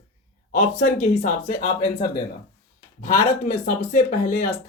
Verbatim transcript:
Option के हिसाब से आप आंसर देना। भारत में सबसे पहले